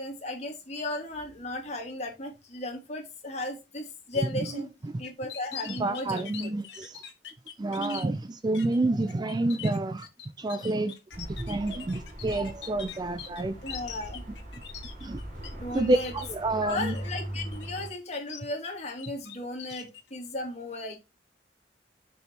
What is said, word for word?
Since I guess we all are not having that much junk foods, has this generation people are having For more junk food. having yeah, so many different uh, chocolates, different biscuits or that, right? Yeah. So So they they this are all um, like when we was in childhood, we was not having this donut, pizza more like.